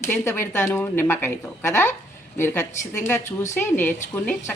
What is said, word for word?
దేంతో పెడతాను? నిమ్మకాయతో కదా. మీరు ఖచ్చితంగా చూసి నేర్చుకుని